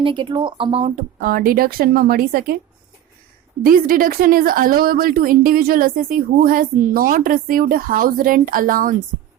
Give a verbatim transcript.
ને કેટલો અમાઉન્ટ ડિડક્શનમાં મળી શકે. This deduction is allowable to individual assessee who has not received house rent allowance